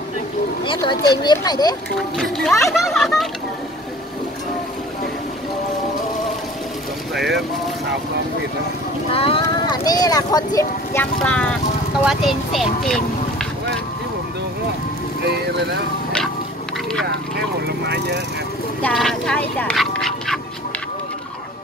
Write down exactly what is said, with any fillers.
Nè tụi chị nghiêm này đi. Sông Tế xào con thịt đó. À,นี่แหละคนชิมยำปลาตัวจริงเสียงจริงว่าที่ผมดูก็เละเลยนะที่อยากให้ผลไม้เยอะไงจ้าใช่จ้ะ